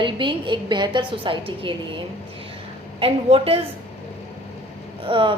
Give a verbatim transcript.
Wellbeing, एक बेहतर society के लिए। And what is